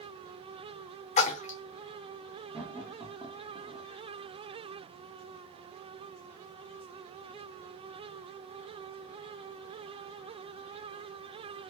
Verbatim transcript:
(no speech)